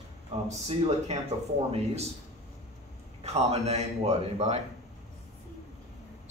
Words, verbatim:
Um, Coelacanthiformes, common name what, anybody?